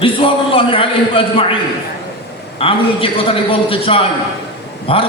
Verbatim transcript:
রিজওয়ানুল্লাহি আলাইহিম আজমাইন। আমি যে কথাটি বলতে চাই, ভারত